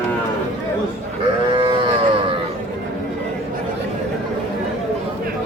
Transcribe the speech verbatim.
(no speech)